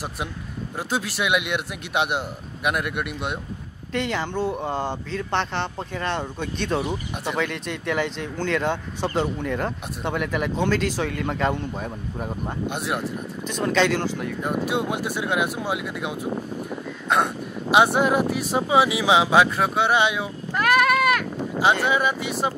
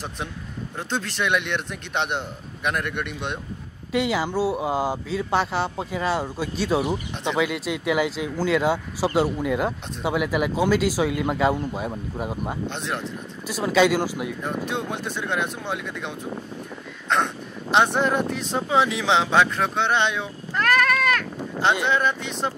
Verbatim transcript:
सक्छन् र त्यो विषयलाई लिएर चाहिँ गीत आज गाना रेकर्डिङ भयो। त्यही हाम्रो भिर पाखा पखेराहरूको गीतहरू तपाईँले चाहिँ त्यसलाई चाहिँ उनेर शब्दहरू उनेर तपाईँले त्यसलाई कमेडी शैलीमा गाउनु भयो भन्ने कुरा गर्नुभयो। हजुर हजुर हजुर त्यसो भने गाइदिनुहोस् न। यो त्यो मैले त्यसरी गरेको छु, म अलिकति गाउँछु। आज राति सपनीमा बाख्रो करायो, आज राति सप